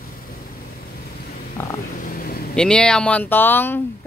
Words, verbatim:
Ini yang montong